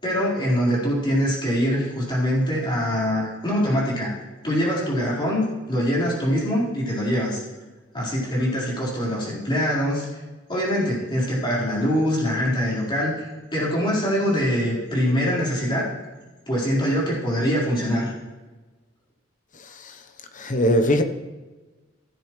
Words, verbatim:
pero en donde tú tienes que ir justamente a una automática. Tú llevas tu garrafón, lo llenas tú mismo y te lo llevas. Así te evitas el costo de los empleados. Obviamente tienes que pagar la luz, la renta del local, pero como es algo de primera necesidad, pues siento yo que podría funcionar. Eh, fíjate.